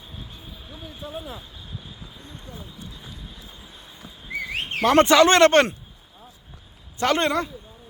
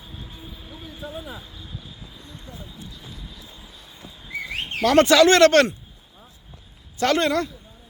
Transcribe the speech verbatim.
मामा चालू आहे ना, पण चालू आहे ना.